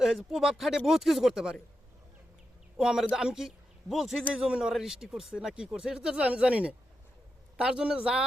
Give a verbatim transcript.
প্রভাব খাটিয়ে বহুত কিছু করতে পারে। ও আমার আমি কি বলছি যে জমিন ওরা রেজিস্ট্রি করছে না কি করছে এটা তো আমি জানি না। তার জন্য যা